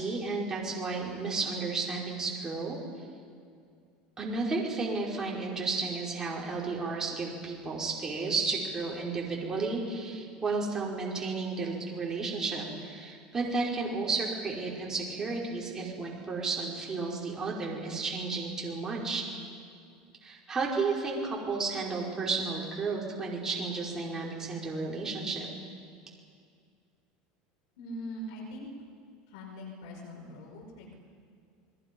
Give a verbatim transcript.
and that's why misunderstandings grow. Another thing I find interesting is how L D Rs give people space to grow individually while still maintaining the relationship. But that can also create insecurities if one person feels the other is changing too much. How do you think couples handle personal growth when it changes dynamics in the relationship? Mm, I think handling personal growth